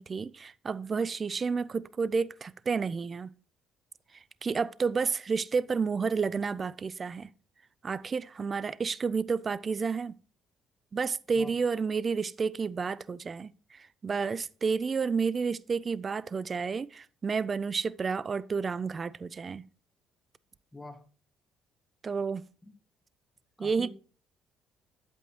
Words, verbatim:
थी, अब वह शीशे में खुद को देख थकते नहीं हैं कि अब तो बस रिश्ते पर मोहर लगना बाकी सा है। आखिर हमारा इश्क भी तो पाकीज़ा है। बस तेरी और मेरी रिश्ते की बात हो जाए, बस तेरी और मेरी रिश्ते की बात हो जाए, मैं बनूं शिप्रा और तू राम घाट हो जाए। वाह। तो काफी यही